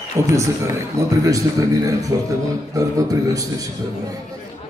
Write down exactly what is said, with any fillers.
O piesă care mă privește pe mine foarte mult, dar vă privește și pe voi.